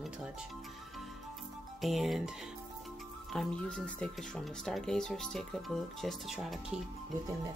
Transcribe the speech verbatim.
touch. And I'm using stickers from the Stargazer sticker book just to try to keep within that